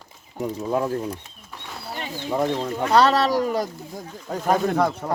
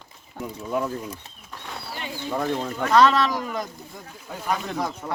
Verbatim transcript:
লড়া দিব না লড়া দিব না থাক আর আর থাকবে থাক